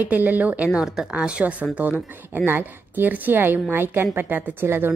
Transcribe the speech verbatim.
ില്ലല്ലോ എന്നോർത്ത് ആശ്വാസം തോന്നും. എന്നാൽ തീർച്ചയായും മായ്ക്കാൻ പറ്റാത്ത ചിലതുണ്ട്.